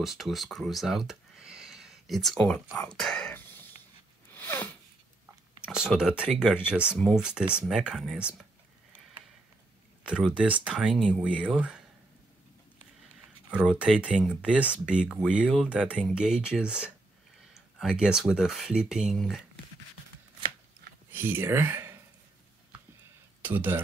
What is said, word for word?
those two screws out. It's all out. So the trigger just moves this mechanism through this tiny wheel, rotating this big wheel that engages, I guess, with a flipping here to the